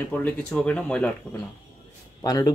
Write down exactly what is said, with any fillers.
পড়লে কিছু হবে না, ময়লা আটকাবে না। পানি